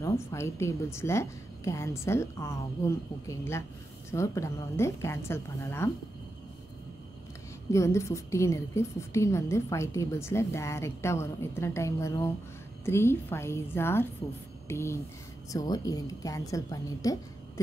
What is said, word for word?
five tablesல cancel ஆகும் ஓகேங்களா so இப்போ நம்ம வந்து கேன்சல் பண்ணலாம் இங்க வந்து fifteen இருக்கு fifteen வந்து five tablesல டைரக்ட்டா வரும் எத்தனை டைம் வரும் three fives are fifteen so இத கேன்சல் பண்ணிட்டு